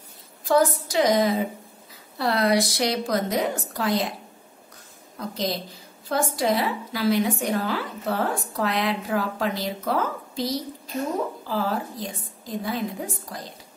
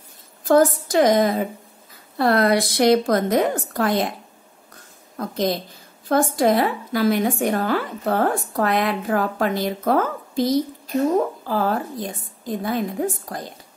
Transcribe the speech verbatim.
First uh, uh, shape வந்து square. Okay. First நம்ம என்ன செய்றோம்? இப்போ square draw பண்ணிருக்கோம். P Q R S. இதுதான் என்னது square.